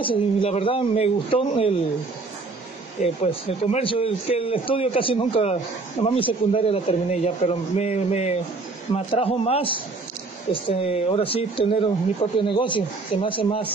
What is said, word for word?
La verdad me gustó el, eh, pues, el comercio, el, el estudio casi nunca, nomás mi secundaria la terminé ya, pero me, me, me atrajo más, este, ahora sí, tener mi propio negocio, que me hace más